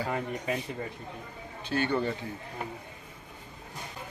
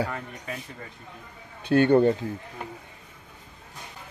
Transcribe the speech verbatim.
हाँ जी, fancy bedsheet. ठीक हो गया, ठीक। हाँ।